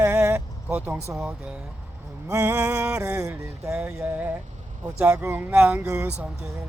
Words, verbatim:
고통 속에 눈물을 흘릴 때에 옷자국 난 그 손길